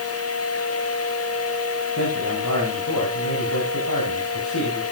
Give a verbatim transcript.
Potentially, I'm pardoned before, and maybe just the pardon, proceeded with